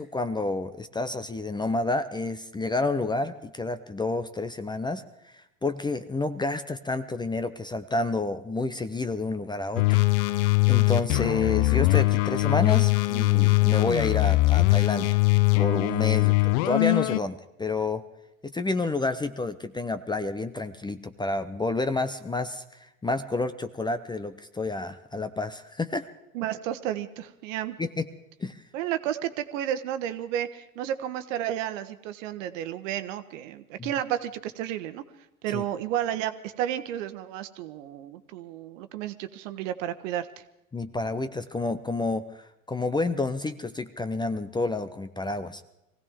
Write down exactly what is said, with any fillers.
Cuando estás así de nómada es llegar a un lugar y quedarte dos, tres semanas porque no gastas tanto dinero que saltando muy seguido de un lugar a otro. Entonces, yo estoy aquí tres semanas y me voy a ir a, a Tailandia por un mes. Todavía no sé dónde, pero estoy viendo un lugarcito de que tenga playa bien tranquilito para volver más, más, más color chocolate de lo que estoy a, a La Paz. Más tostadito, ya. Bueno, la cosa es que te cuides, ¿no? Del U V. No sé cómo estará allá la situación de, del U V, ¿no? Que aquí en La Paz te he dicho que es terrible, ¿no? Sí, Pero igual allá está bien que uses nomás tu, tu, lo que me has dicho, tu sombrilla para cuidarte. mi paragüitas, como, como, como buen doncito, estoy caminando en todo lado con mi paraguas.